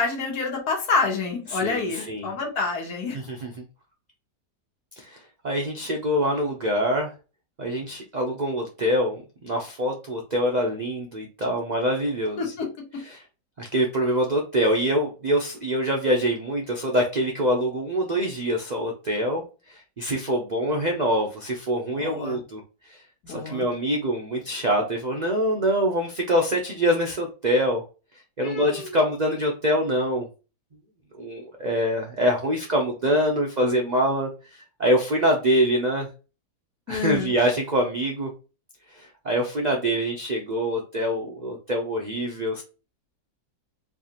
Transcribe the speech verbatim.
É o dinheiro da passagem. Olha Sim, aí, ó a sim. vantagem. Aí a gente chegou lá no lugar, a gente alugou um hotel, na foto o hotel era lindo e tal, maravilhoso. Aquele problema do hotel. E eu e eu s e eu já viajei muito, eu sou daquele que eu alugo um ou dois dias só o hotel, e se for bom eu renovo, se for ruim eu Boa, mudo. Só que meu boa. amigo, muito chato, ele falou: "Não, não, vamos ficar os sete dias nesse hotel. Eu não gosto de Hum. ficar mudando de hotel não. Um é é ruim ficar mudando e fazer mala". Aí eu fui na dele, né, Hum. viagem com amigo. Aí eu fui na dele, a gente chegou, hotel hotel horrível.